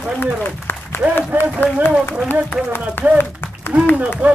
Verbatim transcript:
Compañeros, este es el nuevo proyecto de nación y nosotros